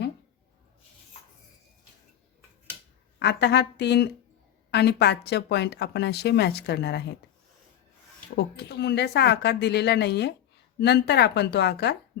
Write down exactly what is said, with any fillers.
आता हा तीन आणि पाचचे पॉइंट आपण असे मॅच करणार आहेत. ओके, तो मुंड्याचा आकार दिलेला नाहीये, नंतर आपण तो आकार